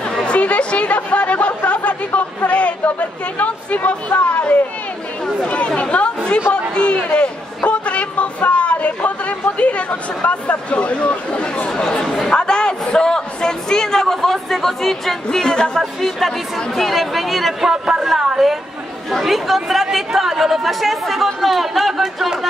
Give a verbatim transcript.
Si decida a fare qualcosa di concreto, perché non si può fare, non si può dire potremmo fare, potremmo dire, non ci basta più. Adesso, se il sindaco fosse così gentile da far finta di sentire e venire qua a parlare, il contraddittorio lo facesse con noi, non con i giornalisti.